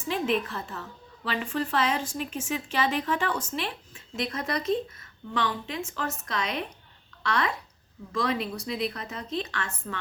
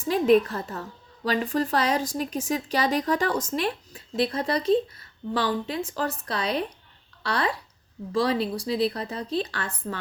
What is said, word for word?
उसने देखा था। वंडरफुल फायर उसने किसे क्या देखा था? उसने देखा था कि माउंटेन्स और स्काई आर बर्निंग। उसने देखा था कि आसमान